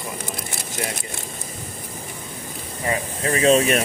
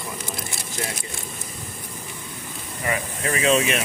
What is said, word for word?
Jacket. Alright, here we go again.